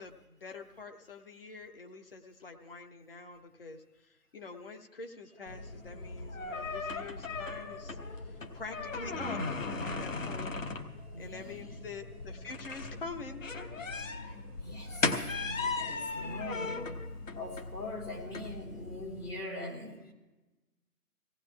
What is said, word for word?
the better parts of the year, at least as it's like winding down, because you know, once Christmas passes, that means, you know, this year's time is practically up at that point. And that means that the future is coming. Of course, I mean, New Year and